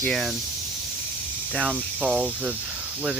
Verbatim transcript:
again. Downfalls of living